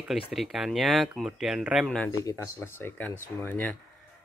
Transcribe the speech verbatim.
kelistrikannya, kemudian rem nanti kita selesaikan semuanya.